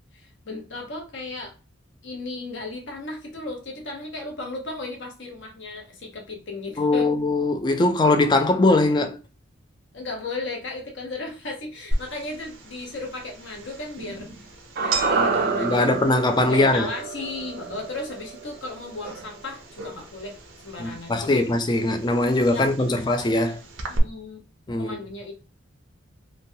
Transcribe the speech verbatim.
bent apa kayak ini gali tanah gitu loh. Jadi tanahnya kayak lubang-lubang, oh ini pasti rumahnya si kepiting gitu. Oh, itu kalau ditangkap boleh nggak? Nggak boleh Kak, itu konservasi. Makanya itu disuruh pakai pemandu kan biar nggak ada penangkapan liar ya? Oh, terus habis itu kalau mau buang sampah juga nggak boleh sembarangan. Pasti, pasti. Namanya juga kan konservasi ya. Hmm, hmm. Pemandunya itu